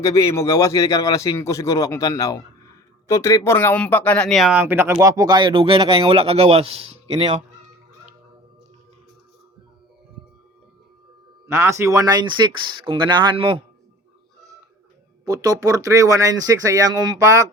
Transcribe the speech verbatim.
gabi mo gawas gid karong alas singko siguro akong tan-aw. two three four nga umpak kana niya ang pinakagwapo kayo dugay na kay nga wala kagawas. Kini oh. Naa si one ninety-six kung ganahan mo. Puto four three one ninety-six sa iyang umpak.